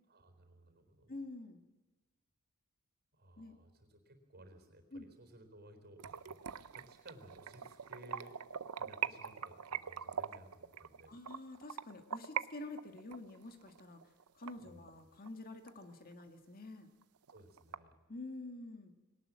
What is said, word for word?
ああ、なるほどなるほど。うん。ね。ああ、ちょちょ、結構あれですね、やっぱりうん。そうすると割と、価値観の押し付けになってしまったっていう可能性全然あると思ってるんで。ああ、確かに押し付けられてるように、もしかしたら彼女うん。は感じられたかもしれないですね。そうですね。うーん。